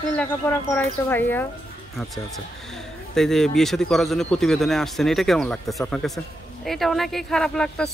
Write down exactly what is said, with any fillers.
লেখাপড়া করাই তো ভাইয়া। আচ্ছা আচ্ছা, তাই যে বিয়ে শাদী করার জন্য প্রতিবেদনে আসছেন, এটা কেমন লাগতেছে আপনার কাছে? এটা অনেকই খারাপ লাগতেছে।